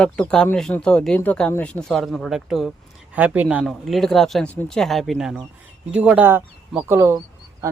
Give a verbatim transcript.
Product కాంబినేషన్తో దీంతో combinations వాడుతున్న product happy nano, lead crop science నుంచి హ్యాపీ నానో. ఇది కూడా మొక్కలు